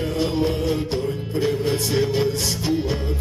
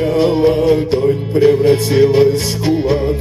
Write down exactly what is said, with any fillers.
Ладонь превратилась в кулак.